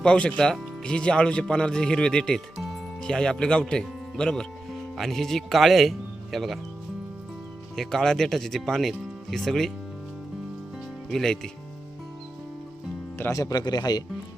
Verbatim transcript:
पाहू शकता ही जी आळूचे पानाला जे हिरवे देठ आहेत ही आहे आपले गावठे बरोबर. आणि ही जी काळे आहे हे बघा हे काळ्या देठाचे जे पान आहेत ही सगळी विलायती. तर अशा प्रकारे आहे.